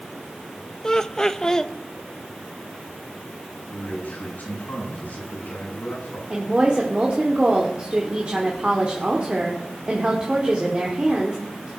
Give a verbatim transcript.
And boys of molten gold stood each on a polished altar, and held torches in their hands,